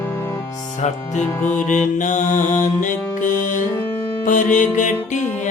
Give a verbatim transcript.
ਸਤਿਗੁਰ ਨਾਨਕ ਪ੍ਰਗਟਿਆ